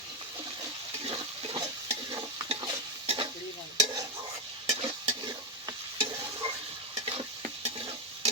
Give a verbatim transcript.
(no speech)